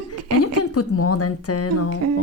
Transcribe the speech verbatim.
And you can put more than ten okay. or